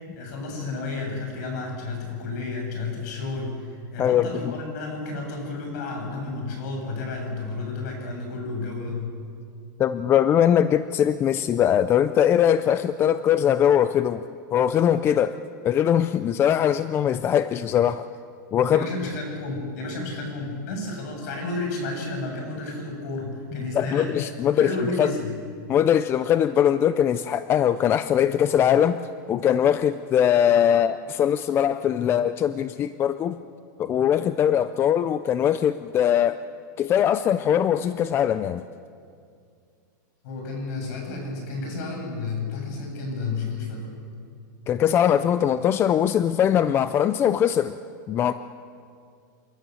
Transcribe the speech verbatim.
خلّصت ثانوية، دخلت جامعة، اتشغلت في الكلية، اتشغلت في الشغل، آآ أيوه بطّلت حوار إن أنا ممكن أفضل كل يوم بقى قدّام الماتشات وأتابع الانتقالات وأتابع الكلام ده كله والجو ده. طب بما انك جبت سيرة ميسي بقى، طب انت ايه رأيك في اخر ثلاث كور ذهبية هو واخدهم؟ هو واخدهم كده، واخدهم بصراحة انا شايف انه ما يستحقش بصراحة. هو يا خد. باشا مش خدهم، يا باشا مش خدهم، بس خلاص يعني مودريتش معلش لمّا كان مودريتش خد الكورة كان لا يستاهلها، مودريتش مودريتش خدها من لما خد ميسي. مودريتش لما خد البالون دور كان يستحقها، وكان احسن لعيب في كأس العالم، وكان واخد آه، احسن نص ملعب في الشامبيونز ليج برضه، وواخد دوري ابطال، وكان واخد آه، كفاية اصلا حوار وصيف كأس عالم يعني. هو كان ساعتها كان كان كأس العالم بتاع كان سنة كام ده؟ مش مش فاكره. كان كأس عالم ألفين وتمنتاشر ووصل الفاينل مع فرنسا وخسر مع